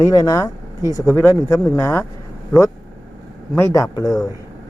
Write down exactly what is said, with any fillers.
นี่เลยนะที่สุขุมวิทร้อยหนึ่งทับหนึ่งนะรถไม่ดับเลย